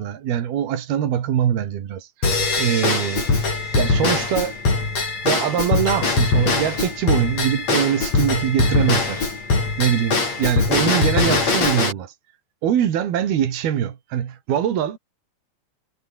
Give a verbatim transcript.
Yani o açıdan da bakılmalı bence biraz. Ee, yani sonuçta ya adamlar ne yapsın sonra? Gerçekçi bir oyun. Gidip de öyle skin mikil getiremezler. Ne bileyim. Yani oyunun genel yapısı olmaz. O yüzden bence yetişemiyor. Hani Valo'dan